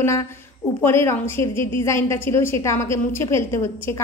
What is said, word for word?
না, উপরের অংশের যে ডিজাইনটা ছিল সেটা আমাকে মুছে ফেলতে হচ্ছে।